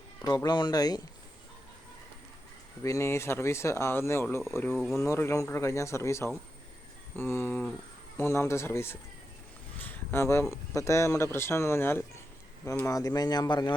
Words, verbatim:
Problem ഉണ്ടായി. പിന്നെ ഈ സർവീസ് ആകുന്നേ ഉള്ളൂ. ഒരു മുന്നൂറ് കിലോമീറ്റർ കഴിഞ്ഞാൽ സർവീസ് ആവും, മൂന്നാമത്തെ സർവീസ്. അപ്പം ഇപ്പോഴത്തെ നമ്മുടെ പ്രശ്നം എന്ന് പറഞ്ഞാൽ, ഇപ്പം ആദ്യമേ ഞാൻ പറഞ്ഞ